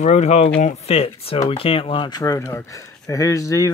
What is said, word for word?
Roadhog won't fit, so we can't launch Roadhog. So here's Ziva.